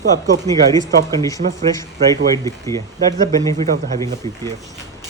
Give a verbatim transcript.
तो आपको अपनी गाड़ी स्टॉक कंडीशन में फ्रेश ब्राइट वाइट दिखती है. That's the benefit of having a PPF.